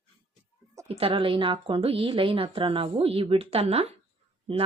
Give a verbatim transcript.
ಈ ಥರ ಲೈನ್ ಹಾಕ್ಕೊಂಡು ಈ ಲೈನ್ ಹತ್ರ ನಾವು ಈ ವಿಡ್ತನ್ನು